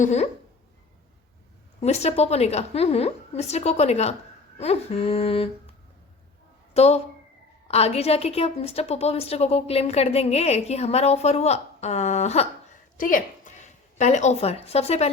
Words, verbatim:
Mhm. Mister Poopó ने कहा हम्म mister cocoa ने कहा हम्म तो आगे जाके क्या mister Poopó mister cocoa claim कर देंगे कि हमारा ऑफर हुआ? हाँ ठीक है, पहले ऑफर, सबसे पहले